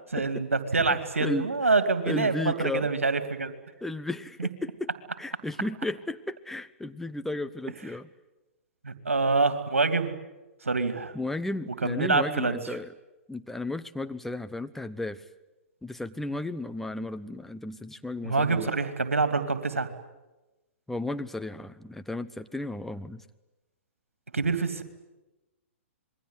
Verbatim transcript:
س- النفسيه العكسيه دي، ال... اه كان بينام البيك فتره كده اه مش عارف في كده. البيك البيك بتاع كان فيلاتسيو اه. اه مهاجم صريح، مهاجم وكان يعني ايه بيلعب في مهاجم انت؟ لاتسيو. انت انا ما قلتش مهاجم صريح، فانا قلت هداف. انت سالتني مهاجم، ما انا مرد... ما... انت ما سالتنيش مهاجم هو صريح مهاجم ولا لا. صريح كان بيلعب رقم تسعة. هو مهاجم صريح اه، يعني طالما انت سالتني هو اه مهاجم صريح. كبير في السن.